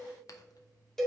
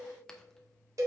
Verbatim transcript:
(no speech)